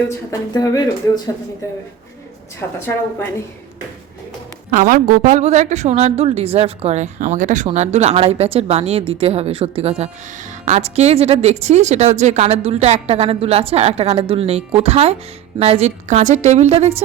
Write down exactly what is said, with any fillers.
ছাতা নিতে হবে, রোদেও ছাতা নিতে হবে, ছাতা ছাড়া উপায় নেই। আমার গোপাল বোধহয় একটা সোনার দুল ডিজার্ভ করে, আমাকে একটা সোনার দুল আড়াই প্যাচের বানিয়ে দিতে হবে। সত্যি কথা, আজকে যেটা দেখছি সেটা হচ্ছে কানের দুলটা, একটা কানের দুল আছে আর একটা কানের দুল নেই। কোথায় না, যে কাঁচের টেবিলটা দেখছে